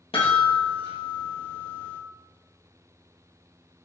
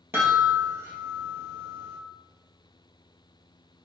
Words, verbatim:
(no speech)